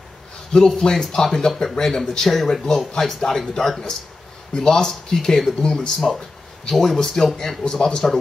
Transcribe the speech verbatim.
Little flames popping up at random, the cherry red glow of pipes dotting the darkness. We lost Kike in the gloom and smoke. Joy was still amped, was about to start a